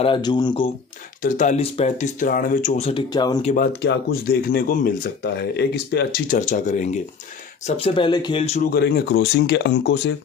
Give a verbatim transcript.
बारह जून को तिरतालीस पैंतीस तिरानवे चौंसठ इक्यावन के बाद क्या कुछ देखने को मिल सकता है, एक इस पे अच्छी चर्चा करेंगे। सबसे पहले खेल शुरू करेंगे क्रॉसिंग के अंकों से।